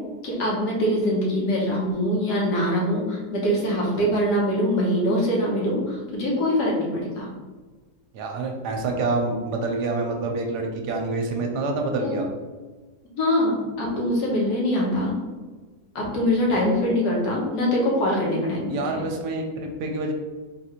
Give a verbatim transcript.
कि अब मैं तेरी ज़िंदगी में रहूँ या ना रहूँ, मैं तेरे से हफ्ते भर ना मिलूँ, महीनों से ना मिलूँ, तुझे कोई फ़र्क नहीं पड़ेगा। यार ऐसा क्या बदल गया मैं, मतलब एक लड़की के आने की वजह से मैं इतना ज्यादा बदल गया? तो हाँ, अब तू मुझसे मिलने नहीं आता, अब तू मेरे साथ टाइम स्पेंड नहीं करता, ना तेरे को कॉल करने का टाइम मिलता यार है। बस मैं एक ट्रिप पे की वजह